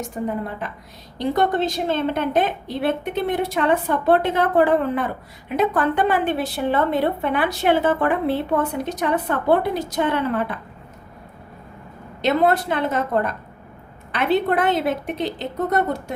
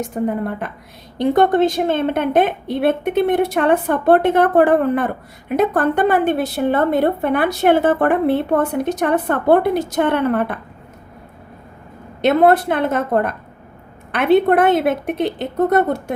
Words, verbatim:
ఇస్తుందన్నమాట. ఇంకొక విషయం ఏమిటంటే ఈ వ్యక్తికి మీరు చాలా సపోర్ట్గా కూడా ఉన్నారు. అంటే కొంతమంది విషయంలో మీరు ఫైనాన్షియల్గా కూడా మీ పర్సన్కి చాలా సపోర్ట్ని ఇచ్చారనమాట. ఎమోషనల్గా కూడా అవి కూడా ఈ వ్యక్తికి ఎక్కువగా గుర్తు